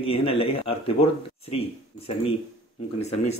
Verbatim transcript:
نيجي هنا نلاقيها ارتبورد ثلاثة، نسميه ممكن نسميه